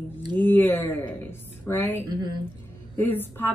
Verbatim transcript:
years, right? Mm-hmm. This is pop